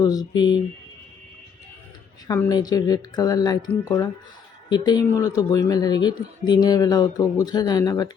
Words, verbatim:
তসবি, সামনে যে রেড কালার লাইটিং করা, এটাই মূলত বইমেলার গেট। দিনের বেলাও তো বোঝা যায় না, বাট